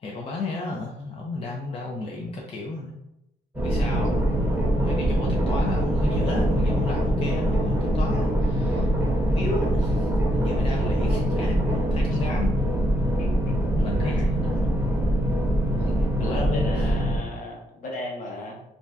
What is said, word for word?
Thì con bán này đó, ổng mình đa cũng đa ôn luyện các kiểu, hông biết sao, mấy cái chỗ tính toán ổng ở giữa á, mấy cái ổng làm kia tính toán yếu, như mình đang luyện thấy con gái mình thấy nó lớn lên à.